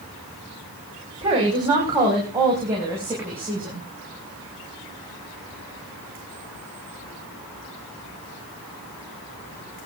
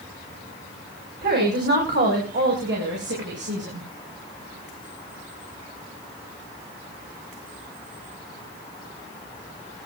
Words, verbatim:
Perry does not call it altogether a sickly season.